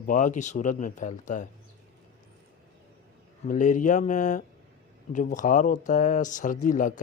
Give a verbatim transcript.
वबा की सूरत में फैलता है। मलेरिया में जो बुखार होता है सर्दी लग